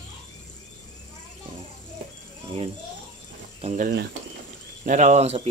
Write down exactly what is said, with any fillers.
Ayun. Tanggal na. Narawang sa